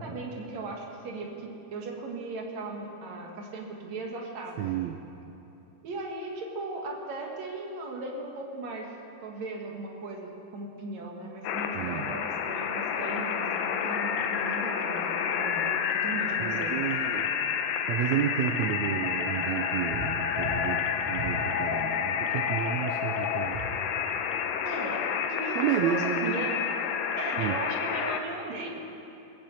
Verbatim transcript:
Exatamente do que eu acho que seria, porque eu já comi aquela a castanha portuguesa assada. Sim. E aí, tipo, até tem lembra um pouco mais, talvez, alguma coisa como pinhão, né, mas não lembra Hum. castanha. Castanha, nossa, não tem não tem nada a ver mesmo com gourmet, totalmente Talvez ausente. eu talvez eu não tenha comido um bom pinhão, uma coisa bem bem preparada, né, porque pinhão não sei muito É, pinhão é um negócio comeria, assim, mas é é, eu hum. acho que não é meu nenhum nem.